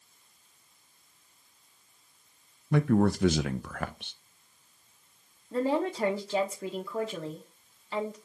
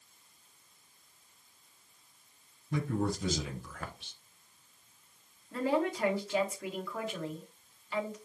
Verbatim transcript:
Might be worth visiting, perhaps. The man returned Jed's greeting cordially, and